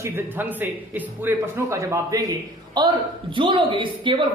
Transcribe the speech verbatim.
ढंग से इस पूरे प्रश्नों का जवाब देंगे और जो लोग इस केवल